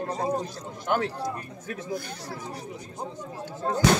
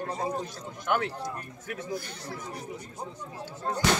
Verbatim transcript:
Sami,